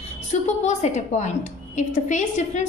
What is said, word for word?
Superpose at a point. If the phase difference